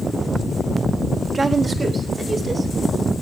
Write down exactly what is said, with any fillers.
Drive in the screws and use this.